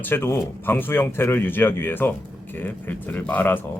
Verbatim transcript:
전체도 방수 형태를 유지하기 위해서 이렇게 벨트를 말아서